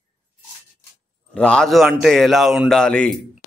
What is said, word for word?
రాజు అంటే ఎలా ఉండాలి?